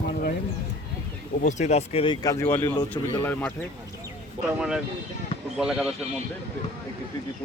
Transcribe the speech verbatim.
উপস্থিত আজকের এই কাজী ওয়ালি উচ্চ বিদ্যালয়ের মাঠে ফুটবল একাদশের মধ্যে একটি